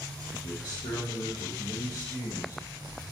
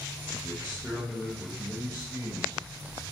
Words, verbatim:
He experimented with many schemes